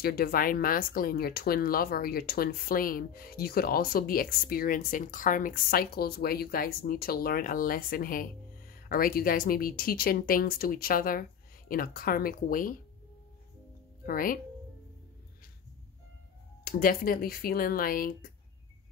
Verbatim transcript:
your divine masculine, your twin lover, your twin flame. You could also be experiencing karmic cycles where you guys need to learn a lesson here. All right, you guys may be teaching things to each other in a karmic way. All right. Definitely feeling like